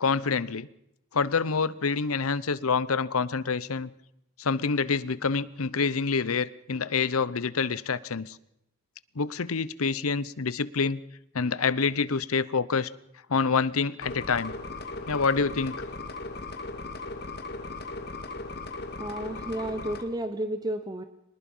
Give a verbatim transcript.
confidently. Furthermore, reading enhances long term concentration, something that is becoming increasingly rare in the age of digital distractions. Books teach patience, discipline, and the ability to stay focused on one thing at a time. Yeah, what do you think? Uh, yeah, I totally agree with your point.